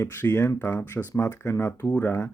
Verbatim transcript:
przyjęta przez matkę natura